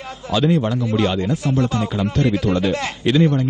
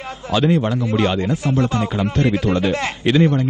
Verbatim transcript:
அதனை வழங்க முடியாது என சம்பள திணைக்களம் தெரிவித்துள்ளது. இதனை வழங்கி